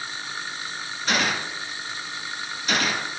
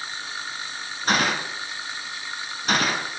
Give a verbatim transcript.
(no speech)